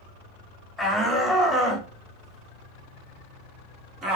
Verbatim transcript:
Ah!